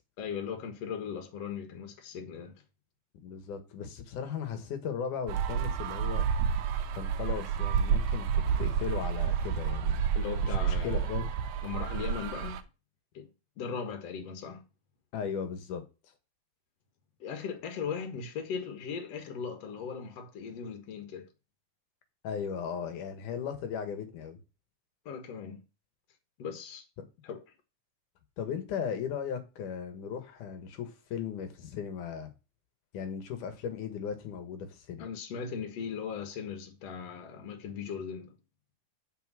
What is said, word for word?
ايوه، اللي هو كان في الراجل الاسمراني اللي كان ماسك السجن ده. بالظبط. بس بصراحة أنا حسيت الرابع والخامس اللي هو كان خلاص يعني ممكن كنت تقفله على كده يعني. اللي هو مش بتاع مشكلة، فاهم. لما راح اليمن بقى. ده الرابع تقريبا، صح؟ أيوه بالظبط. اخر اخر واحد مش فاكر غير اخر لقطة، اللي هو لما حط ايديه الاتنين كده. أيوه أه يعني هي اللقطة دي عجبتني أوي. انا كمان. بس. حب. طب أنت إيه رأيك آه، نروح آه، نشوف فيلم في السينما؟ يعني نشوف أفلام إيه دلوقتي موجودة في السينما؟ انا سمعت ان في اللي هو سينرز بتاع مايكل بي جوردن.